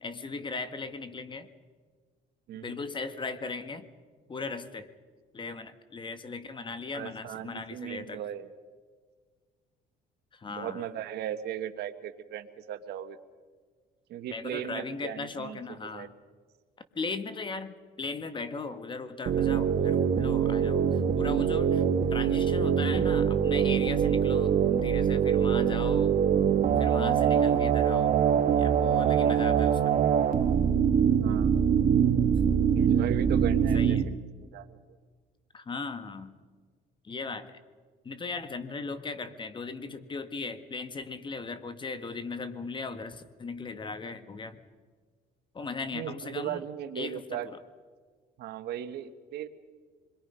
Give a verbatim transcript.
SUV किराए पे लेके निकलेंगे, बिल्कुल सेल्फ ड्राइव करेंगे पूरे रास्ते, लेह मना लेह से लेके मनाली या मना मनाली से लेह तक। बहुत हाँ, मजा आएगा ऐसे अगर ड्राइव करके फ्रेंड्स के साथ जाओगे तो। क्योंकि मेरे को तो प्लेन में ड्राइविंग का इतना जाने में शौक है ना। मुझे हाँ, शायद प्लेन में तो यार, प्लेन में बैठो, उधर उतर जाओ, उधर घूम लो, आ जाओ। पूरा वो जो ट्रांजिशन होता है ना, अपने एरिया से निकलो धीरे से, फिर वहां जाओ, फिर वहां से निकल के इधर आओ, यार वो अलग ही मजा आता है उसमें। हाँ, एंजॉय भी तो करना है सही जैसे है। किसी ने जाना है। हाँ हाँ, ये बात है। नहीं तो यार जनरली लोग क्या करते हैं, दो दिन की छुट्टी होती है, प्लेन से निकले उधर पहुंचे, दो दिन में सब घूम लिया, उधर से निकले इधर आ गए, हो गया। वो मजा नहीं है, नहीं, कम से कम जल्दबाजी में ले एक हफ्ता लेता। पूरा। हाँ वही ले ले